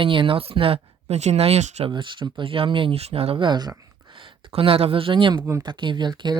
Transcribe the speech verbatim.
Bieganie nocne będzie na jeszcze wyższym poziomie niż na rowerze. Tylko na rowerze nie mógłbym takiej wielkiej